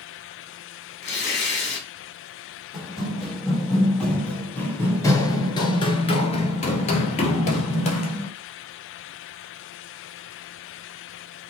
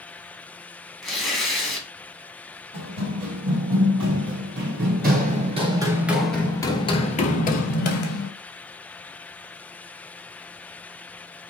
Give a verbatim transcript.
(no speech)